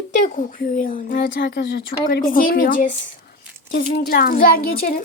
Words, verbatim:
de kokuyor yani. Evet arkadaşlar çok garip kokuyor. Biz yemeyeceğiz. Kesinlikle almayalım. Güzel geçelim.